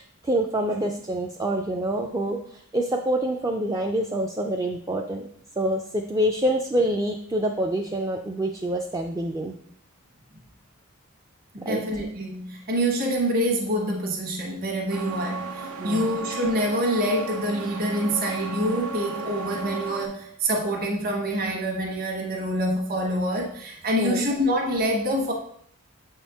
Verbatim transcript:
think from a distance, or you know who is supporting from behind is also very important. So situations will lead to the position on which you are standing in, right? Definitely. And you should embrace both the position wherever you are. You should never let the leader inside you take over when you are supporting from behind or when you are in the role of a follower. And you Hmm. should not let the